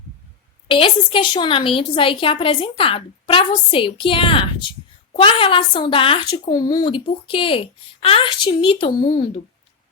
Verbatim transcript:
esses questionamentos aí que é apresentado. Para você, o que é arte? Qual a relação da arte com o mundo e por quê? A arte imita o mundo?